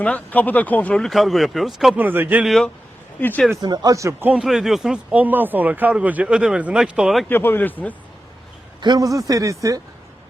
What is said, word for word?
Kapıda kontrollü kargo yapıyoruz. Kapınıza geliyor. İçerisini açıp kontrol ediyorsunuz. Ondan sonra kargocuya ödemenizi nakit olarak yapabilirsiniz. Kırmızı serisi